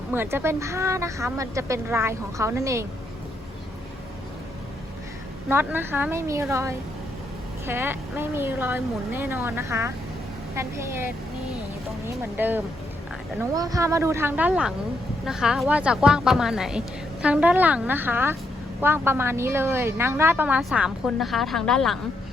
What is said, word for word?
เหมือนจะเป็นผ้านะคะมันจะเป็นลายของเขานั่นเองน็อตนะคะไม่มีรอยแคะไม่มีรอยหมุนแน่นอนนะคะแผ่นเพจนี่อยู่ตรงนี้เหมือนเดิมเดี๋ยวน้องว่าพามาดูทางด้านหลังนะคะว่าจะกว้างประมาณไหนทางด้านหลังนะคะกว้างประมาณนี้เลยนั่งได้ประมาณสามคนนะคะทางด้านหลัง